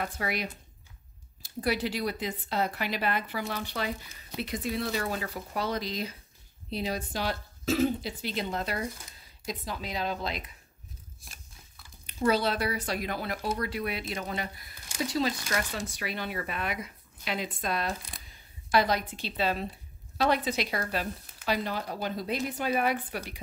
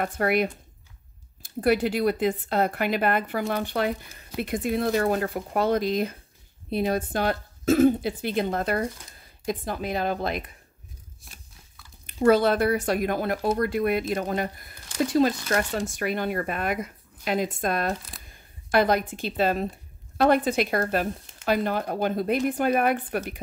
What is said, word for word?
That's very good to do with this uh, kind of bag from Loungefly, because even though they're wonderful quality, you know, it's not, it's vegan leather. It's not made out of like real leather, so you don't want to overdo it. You don't want to put too much stress and strain on your bag. And it's, uh, I like to keep them, I like to take care of them. I'm not one who babies my bags, but because